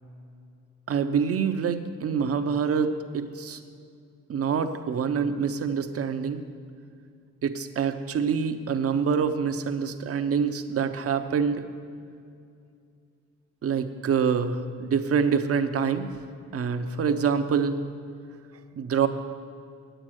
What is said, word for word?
I believe, like in Mahabharata, it's not one un- misunderstanding. It's actually a number of misunderstandings that happened, like uh, different different time. And for example, Draupadi